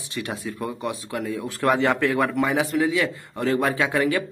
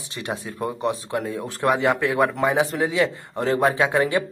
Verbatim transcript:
Theta सिर्फ होगा, cos square नहीं है। उसके बाद यहाँ पे एक बार माइनस में ले लिए और एक बार क्या करेंगे